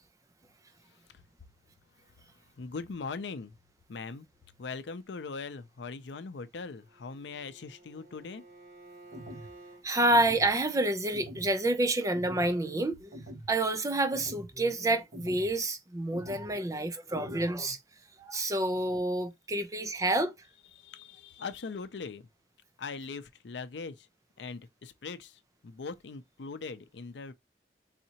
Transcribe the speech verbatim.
Good morning, ma'am. Welcome to Royal Horizon Hotel. How may I assist you today? Hi, I have a reser- reservation under my name. I also have a suitcase that weighs more than my life problems. So, can you please help? Absolutely. I lift luggage and spirits both included in the